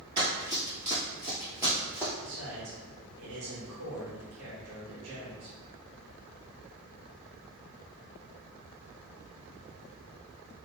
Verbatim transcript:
Besides, it is in accord with the character of their generals.